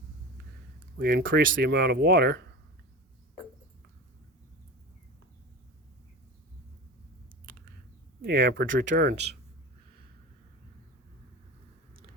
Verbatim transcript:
we increase the amount of water. The amperage returns.